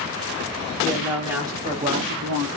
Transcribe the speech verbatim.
Yeah, no, ask for a glass of wine.